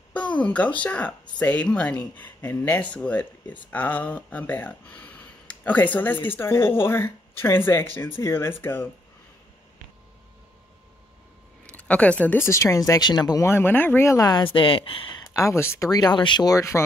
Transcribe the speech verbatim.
Boom, go shop, save money. And that's what it's all about. Okay, so let's get started. Four transactions here, let's go. Okay, so this is transaction number one. When I realized that I was three dollars short from